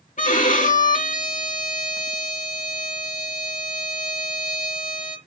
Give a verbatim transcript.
(no speech)